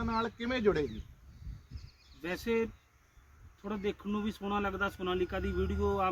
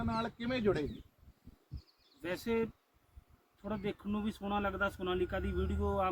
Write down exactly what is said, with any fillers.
ਨਾਲ ਕਿਵੇਂ ਜੁੜੇ ਜੀ? ਵੈਸੇ ਥੋੜਾ ਦੇਖਣ ਨੂੰ ਵੀ ਸੋਹਣਾ ਲੱਗਦਾ, ਸੋਨਾਲੀਕਾ ਦੀ ਵੀਡੀਓ